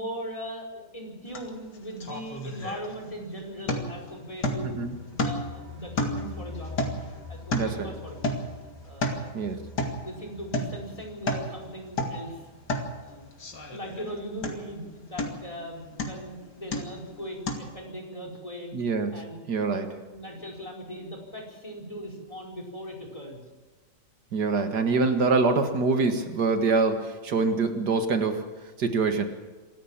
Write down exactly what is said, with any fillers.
more uh, in tune with Top the, the environment in general as compared to mm-hmm. uh, the treatment, for example. As That's right. For example. Uh, yes. They seem to be sensing like something else. Silent. Like, you know, you read that, um, that there's an earthquake, impending earthquake. Yes, and you're right. Natural calamities, the pets seem to respond before it occurs. You're right. And even there are a lot of movies where they are showing th- those kind of situation.